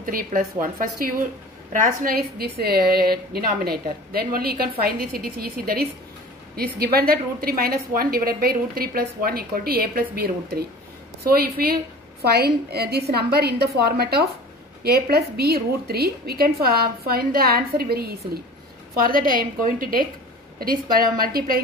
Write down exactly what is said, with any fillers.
three plus one. First you rationalize this uh, denominator. Then only you can find this. It is easy. That is, it is given that root three minus one divided by root three plus one equal to a plus b root three. So if we find uh, this number in the format of a plus b root three, we can find the answer very easily. For that I am going to take, that is multiplying